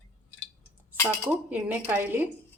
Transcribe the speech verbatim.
ಸಾಕು. ಎಣ್ಣೆ ಕಾಯಲಿ.